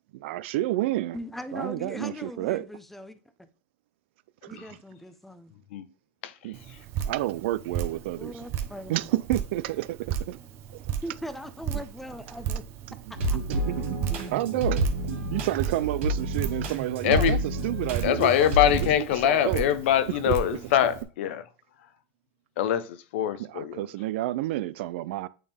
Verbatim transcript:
Nah, she'll win. I know. I Hunter will win for sure. He got, he got some good songs. I don't work well with others. Oh, that's funny. He said, I don't work well with others. I know. You trying to come up with some shit and then somebody's like, Every, that's a stupid idea. That's why everybody can't collab. Everybody, you know, it's not, yeah. Unless it's forced. I'll cuss a nigga out in a minute talking about my